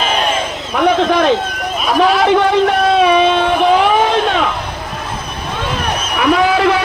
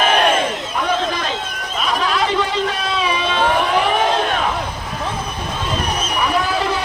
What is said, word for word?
మళ్ళొకసారి అమ్మవారి గోవిందా